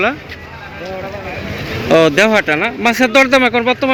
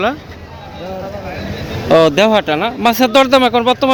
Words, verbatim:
ও দেওয়াটা না মাছের দরদাম এখন বর্তমানে